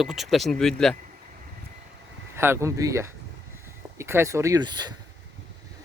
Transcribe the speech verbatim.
Küçükler şimdi büyüdüler. Her gün büyüyor. İki ay sonra yürürüz.